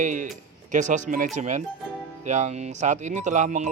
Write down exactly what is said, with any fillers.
Guest House Management yang saat ini telah mengelola